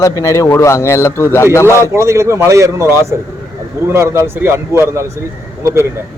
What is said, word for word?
பின்னாடியே ஓடுவாங்க எல்லா குழந்தைகளுக்குமே மலை ஏறணும்னு ஒரு ஆசை இருக்கு. அது முருகனா இருந்தாலும் சரி, அன்புவா இருந்தாலும் சரி. உங்க பேர் என்ன?